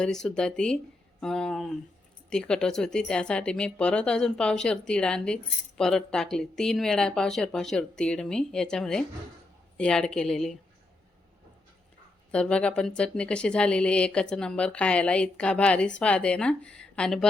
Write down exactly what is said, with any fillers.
तरीसुद्धा ती तिखटच होती. त्यासाठी मी परत अजून पावशेर तीळ आणली, परत टाकली. तीन वेळा पावशेर पावशेर तीळ मी याच्यामध्ये ॲड केलेली. तर बघा पण चटणी कशी झालेली, एकच नंबर, खायला इतका भारी स्वाद आहे ना. आणि